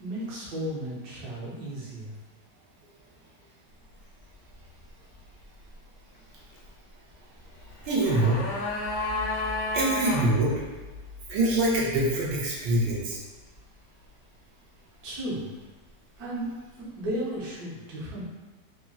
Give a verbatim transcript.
Make soulmate travel easier. You know, every road feels like a different experience. True. And they all shoot different